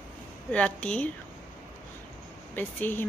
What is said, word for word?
ৰাতিৰ বেছি